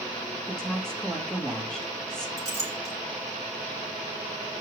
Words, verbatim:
The tax collector watched.